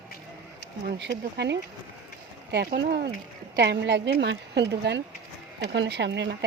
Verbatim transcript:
মাংসের দোকানে। তো এখনও টাইম লাগবে, মা দোকান এখনও সামনের মাথায়